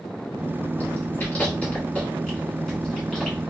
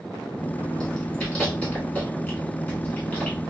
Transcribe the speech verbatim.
(no speech)